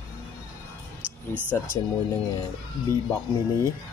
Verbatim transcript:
reset ជាមួយនឹង B box mini